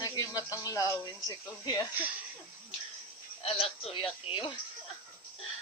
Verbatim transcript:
Naging matanglawin si Kuya. Alak Kuya Kim.